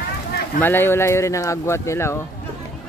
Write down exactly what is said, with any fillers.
Malayo-layo rin ang agwat nila, oh.